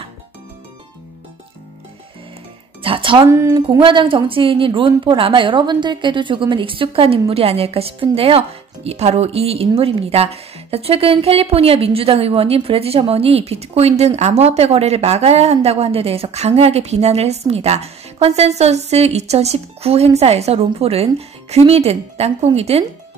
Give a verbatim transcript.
자, 전 공화당 정치인인 론 폴, 아마 여러분들께도 조금은 익숙한 인물이 아닐까 싶은데요. 이, 바로 이 인물입니다. 자, 최근 캘리포니아 민주당 의원인 브래드 셔먼이 비트코인 등 암호화폐 거래를 막아야 한다고 한 데 대해서 강하게 비난을 했습니다. 컨센서스 이천십구 행사에서 론 폴은 금이든 땅콩이든